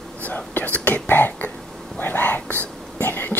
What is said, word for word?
So just get back, relax, and enjoy.